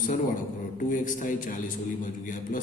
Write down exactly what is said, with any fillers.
સરવાળો કરો, two x થાય, ચાલીસ ઓલી બાજુ ગયા પ્લસ